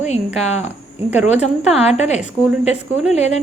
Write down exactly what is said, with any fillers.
ఇంకా ఇంకా రోజంతా ఆటలే, స్కూల్ ఉంటే స్కూలు, లేదంటే